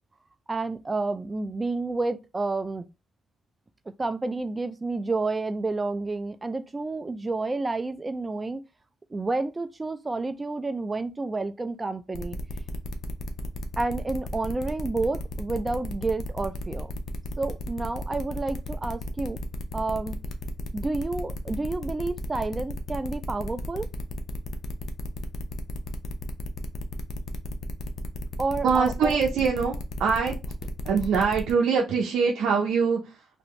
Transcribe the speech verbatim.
And uh, being with um, a company, it gives me joy and belonging. And the true joy lies in knowing when to choose solitude and when to welcome company, and in honoring both without guilt or fear. So now I would like to ask you, um, do you do you believe silence can be powerful, or Uh, uh, so or yes, you know, I I truly appreciate how you